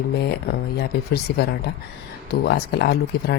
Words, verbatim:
मैं यहाँ पे फिर से पराठा, तो आजकल आलू के पराठे